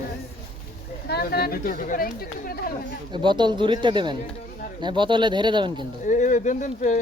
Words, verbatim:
বোতল দূরিতে দেবেন না, বোতলে ধরে দেবেন কিন্তু।